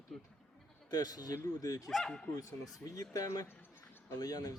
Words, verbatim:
Тут теж є люди, які спілкуються на свої теми, але я не